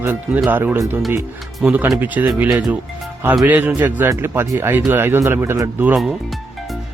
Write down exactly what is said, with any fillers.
వెళ్తుంది, లారీ కూడా వెళ్తుంది. ముందు కనిపించేది విలేజ్. ఆ విలేజ్ నుంచి ఎగ్జాక్ట్లీ పది ఐదు ఐదు వందల మీటర్ల దూరము